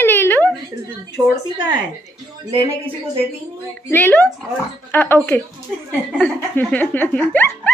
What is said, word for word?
ले लो। छोड़ती कहाँ है, लेने किसी को देती नहीं। ले लो। आ, ओके